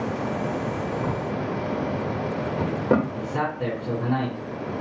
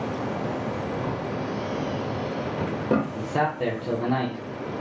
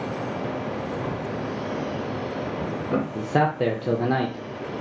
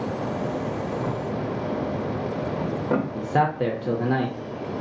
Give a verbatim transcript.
He sat there till the night.